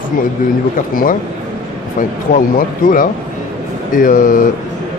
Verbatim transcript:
de niveau quatre ou moins, enfin trois ou moins plutôt là. Et, euh,